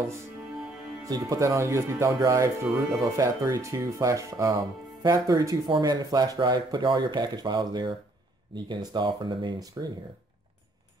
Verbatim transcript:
So you can put that on a U S B thumb drive, the root of a FAT thirty-two flash, um, FAT thirty-two formatted flash drive. Put all your package files there, and you can install from the main screen here.